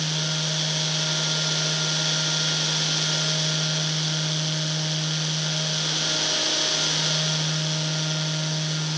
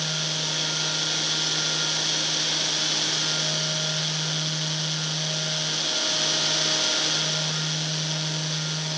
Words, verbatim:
(no speech)